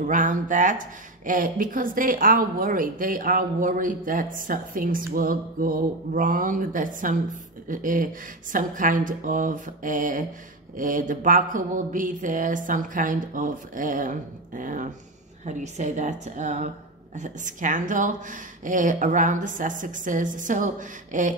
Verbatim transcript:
around that uh, because they are worried. They are worried that some things will go wrong, that some uh, some kind of uh, uh, debacle will be there, some kind of um, uh, how do you say that? Uh, a scandal uh, around the Sussexes. So. Uh,